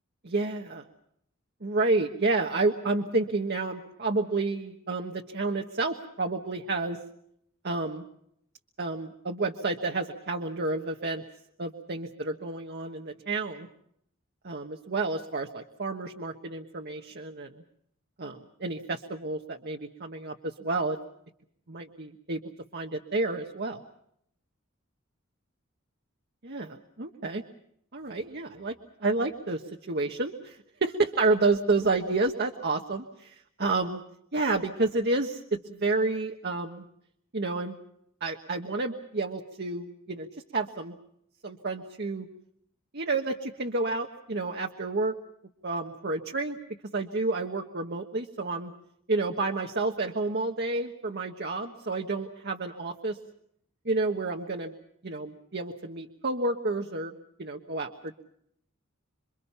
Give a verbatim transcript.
Yeah. Right, yeah, I I'm thinking now I'm probably, um the town itself probably has, um um, a website that has a calendar of events of things that are going on in the town, um, as well as far as, like, farmers market information and, um, any festivals that may be coming up as well. It it c might be able to find it there as well. Yeah, okay. Alright, yeah, I like I like those situations or those those ideas, that's awesome. Um, yeah, because it is it's very, um, you know, I'm I I wanna be able to, you know, just have some some friends who, you know, that you can go out, you know, after work, um, for a drink because I do I work remotely, so I'm, you know, by myself at home all day for my job, so I don't have an office, you know, where I'm gonna, you know, be able to meet coworkers or, you know, go out for